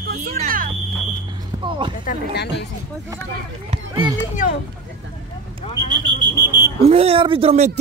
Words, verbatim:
Con zurda. Oh. Ya están retando, dicen. ¡Oye, el niño! ¡Me árbitro metió!